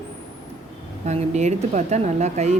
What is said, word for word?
நாங்கள் இப்படி எடுத்து பார்த்தா நல்லா கை